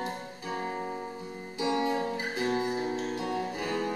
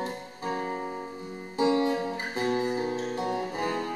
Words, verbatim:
(no speech)